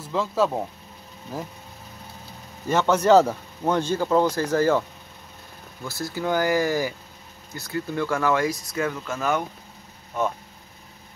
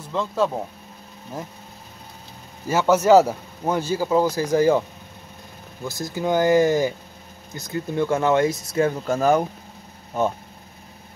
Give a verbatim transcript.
Os bancos tá bom, né? E rapaziada, uma dica pra vocês aí, ó. Vocês que não é inscrito no meu canal aí, se inscreve no canal, ó.